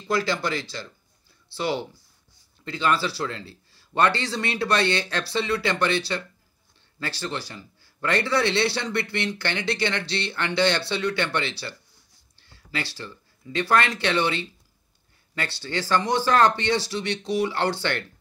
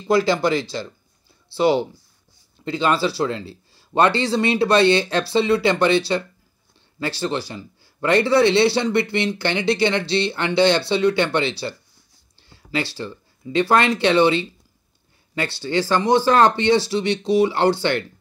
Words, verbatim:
Equal temperature ఇచ్చారు. So వీటికి answer చూడండి. What is meant by A absolute temperature? Next question, right the relation between kinetic energy and absolute temperature. Next, define calorie. Next, a samosa appears to be cool outside.